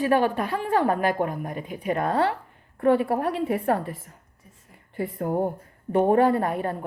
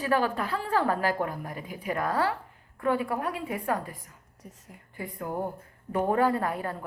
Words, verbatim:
지나가도 다 항상 만날 거란 말이야, 쟤랑. 그러니까 확인됐어, 안 됐어? 됐어요. 됐어. 너라는 아이라는 거